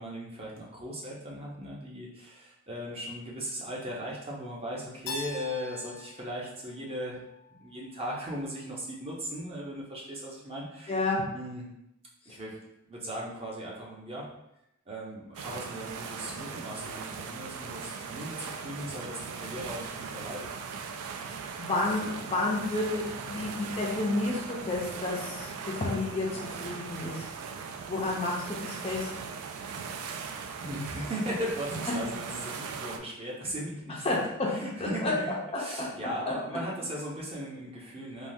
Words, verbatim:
man irgendwie vielleicht noch Großeltern hat, ne, die äh, schon ein gewisses Alter erreicht haben, wo man weiß, okay, äh, das sollte ich vielleicht so jede, jeden Tag, wo man sich noch sieht, nutzen, äh, wenn du verstehst, was ich meine. Ja. Ich würde würd sagen, quasi einfach, ja, ähm, arbeite mit einem guten Maß, das zufrieden ist, aber das die Karriere auch nicht verleitet. Wann, wann würde, wie, wie definierst du das, dass die Familie zufrieden ist? Woran machst du das fest? Das ist so beschwert, dass ihr nicht ja, man hat das ja so ein bisschen im Gefühl, ne?